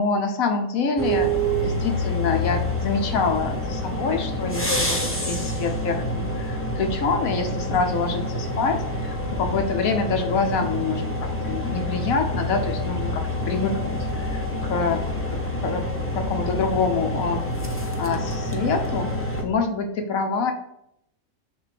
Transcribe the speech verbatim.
Но на самом деле, действительно, я замечала за собой, что если весь свет вверх включен, и если сразу ложиться спать, то какое-то время даже глазам немножко как-то неприятно, да, то есть нужно как-то привыкнуть к, к какому-то другому а, а, свету. Может быть, ты права.